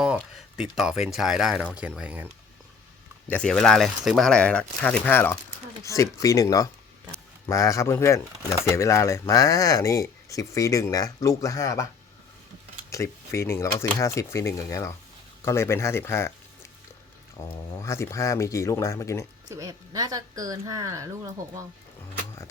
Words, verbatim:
ก็ติดต่อแฟรนไชส์ได้เนาะเขียนไว้อย่างนั้นเดี๋ยวเสียเวลาเลยซื้อมาเท่าไหร่นะห้าสิบห้าหรอสิบฟรีหนึ่งเนาะมาครับเพื่อนๆอย่าเสียเวลาเลยมานี่สิบฟรีหนึ่งนะลูกละห้าป่ะสิบฟรีหนึ่งเราก็ซื้อห้าสิบฟรีหนึ่งอย่างเงี้ยหรอก็เลยเป็นห้าสิบห้าอ๋อห้าสิบห้ามีกี่ลูกนะเมื่อกี้นี้สิบเอ็ดน่าจะเกินห้าลูกละหกบ้าง